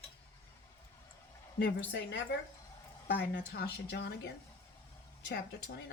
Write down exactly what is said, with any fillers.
Never Say Never by Natasha Johnigan. Chapter twenty-nine.